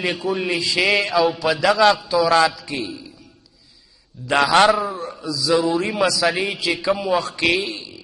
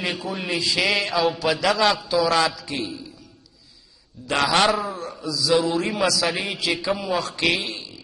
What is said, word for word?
لكل شيء او په دغه تورات کې د هر ضروری مسلې چې کم وخت کې